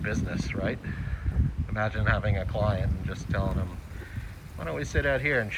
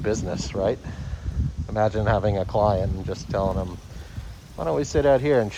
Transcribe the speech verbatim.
business, right? Imagine having a client and just telling them, why don't we sit out here and